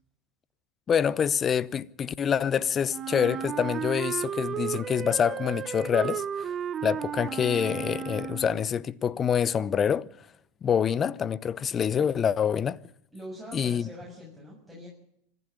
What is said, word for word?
Bueno, pues eh, Pe- Peaky Blinders es chévere, pues también yo he visto que dicen que es basada como en hechos reales, la época en que eh, eh, usaban ese tipo como de sombrero, bobina, también creo que se le dice la bobina, Lo usaban para y cegar gente, ¿no? Tenía...